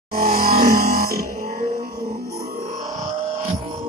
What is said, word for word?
(no speech)